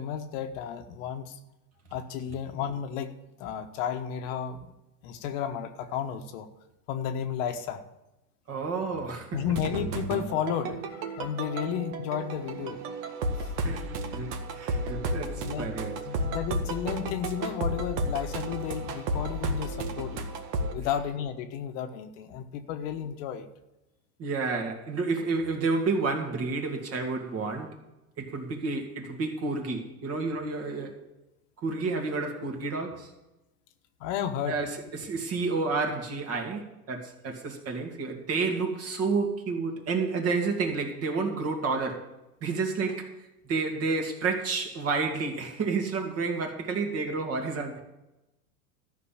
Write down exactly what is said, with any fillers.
famous that uh, once a children one like uh, child made her Instagram a- account also from the name Lisa, Oh, and many people followed, and they really enjoyed the video. that's Like funny. that is children things, you know, whatever Lisa do, they'll record it and just upload it without any editing, without anything, and people really enjoy it. Yeah, no, if, if if there would be one breed which I would want, it would be it would be Corgi. You know, you know, you you- Corgi. Have you heard of Corgi dogs? I have Uh, heard. C O R G I. That's that's the spelling. So they look so cute, and there is a thing like they won't grow taller. They just like they they stretch widely instead of growing vertically. They grow horizontally.